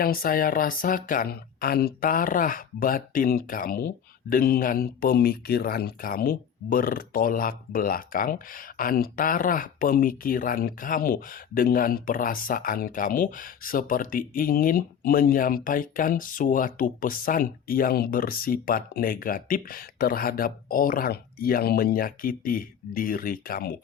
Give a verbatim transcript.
yang saya rasakan antara batin kamu dengan pemikiran kamu bertolak belakang, antara pemikiran kamu dengan perasaan kamu seperti ingin menyampaikan suatu pesan yang bersifat negatif terhadap orang yang menyakiti diri kamu.